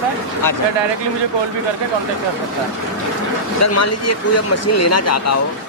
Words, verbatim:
अच्छा, डायरेक्टली मुझे कॉल भी करके कांटेक्ट कर सकता है। सर मान लीजिए कोई अब मशीन लेना चाहता हो